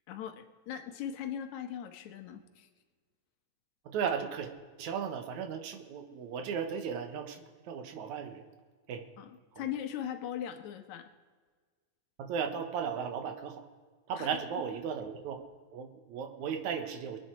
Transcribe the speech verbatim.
然后那其实餐厅的饭还挺好吃的呢。对啊，就可香了呢。反正能吃，我我我这人贼简单，让吃让我吃饱饭就行。嘿，啊，餐厅是不是还包两顿饭？啊，对啊，到到两个老板可好，他本来只包我一顿的，我就说我我我也待有时间，我